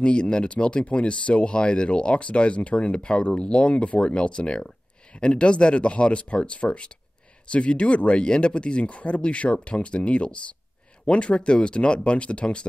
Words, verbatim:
neat in that its melting point is so high that it'll oxidize and turn into powder long before it melts in air. And it does that at the hottest parts first. So if you do it right, you end up with these incredibly sharp tungsten needles. One trick though is to not bunch the tungsten